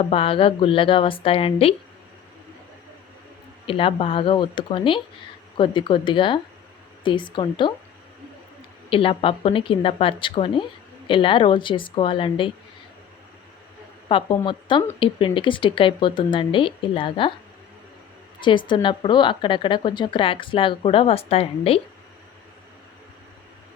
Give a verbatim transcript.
బాగా గుల్లగా వస్తాయండి. ఇలా బాగా ఒత్తుకొని కొద్ది కొద్దిగా తీసుకుంటూ ఇలా పప్పుని కింద పరుచుకొని ఇలా రోల్ చేసుకోవాలండి. పప్పు మొత్తం ఈ పిండికి స్టిక్ అయిపోతుందండి. ఇలాగా చేస్తున్నప్పుడు అక్కడక్కడ కొంచెం క్రాక్స్ లాగా కూడా వస్తాయండి.